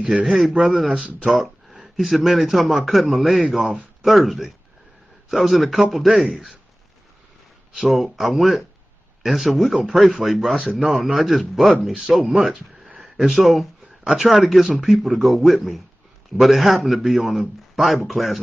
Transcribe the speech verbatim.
came, hey, brother, and I said, talk. He said, man, they talking about cutting my leg off Thursday. So I was in a couple days. So I went and said, we're going to pray for you, bro. I said, no, no, it just bugged me so much. And so I tried to get some people to go with me, but it happened to be on a Bible class